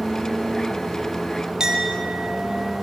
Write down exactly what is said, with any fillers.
(no speech)